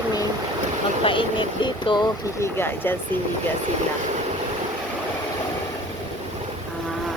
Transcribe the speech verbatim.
Magpainit dito, hihiga dyan, hihiga sila. Ah,